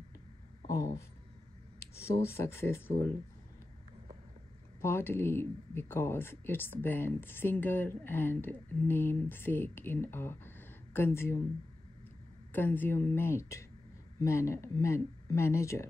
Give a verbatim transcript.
of so successful, partly because its band singer and namesake in a consume, consummate man, man, manager.